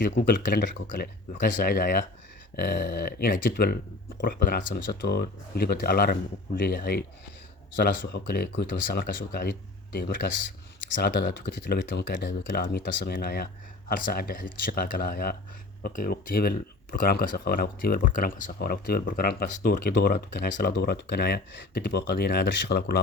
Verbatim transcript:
sida Google Calendar-ka oo kale wuxuu ka saacidayaa inaad jadwal qurux badan aad samaysato waliba alarm uu leeyahay salaas wuxuu kale koob iyo toban saac markaas oo kacdid markaas salaadaada aad tukatid laba iyo toban ka dhahdo kala amiita sameynaya hal saac dhexdid shaqo galaya okay waqti hebel programkaas qabanaya waqti hebel programkaas qabanaya waqti hebel programkaas doorkii dooraad tukanaya salaad dooraad tukanaya kadib oo qadinaya dar shaqada ku